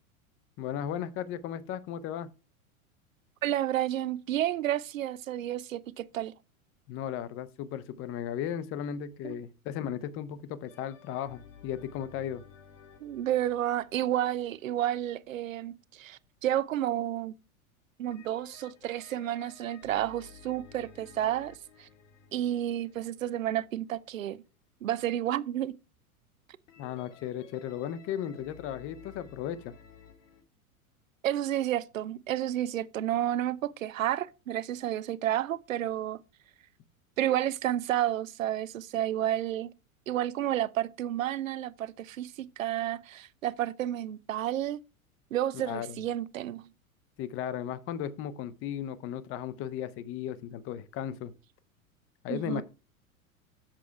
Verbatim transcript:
Buenas, buenas, Katia, ¿cómo estás? ¿Cómo te va? Hola Brian, bien, gracias a Dios. ¿Y a ti qué tal? No, la verdad, súper, súper mega bien, solamente que esta semanita estuvo un poquito pesado el trabajo. ¿Y a ti cómo te ha ido? De verdad, igual, igual, eh, llevo como, como dos o tres semanas en el trabajo súper pesadas y pues esta semana pinta que va a ser igual. Ah, no, chévere, chévere. Lo bueno es que mientras ya trabajito se aprovecha. Eso sí es cierto, eso sí es cierto. No, no me puedo quejar, gracias a Dios hay trabajo, pero, pero igual es cansado, ¿sabes? O sea, igual, igual como la parte humana, la parte física, la parte mental, luego se Claro, resienten. sí, claro. Además, cuando es como continuo, cuando uno trabaja muchos días seguidos, sin tanto descanso. Ahí me, ima- Ujú.